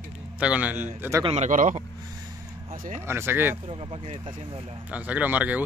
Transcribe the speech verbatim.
Está con el, eh, está sí. con el marcador abajo. ¿Ah, sí? Ah, no sé qué. Ah, pero capaz que está haciendo la... No sé que lo marque.